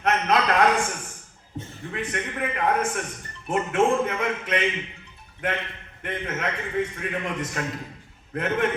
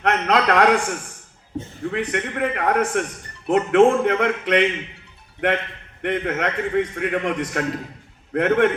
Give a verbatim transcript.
and not R S S. You may celebrate R S S, but don't ever claim that they sacrifice freedom of this country. Wherever